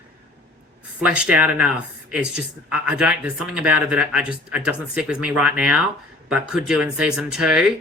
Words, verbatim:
fleshed out enough. It's just, I, I don't, there's something about it that I, I just, it doesn't stick with me right now, but could do in season two.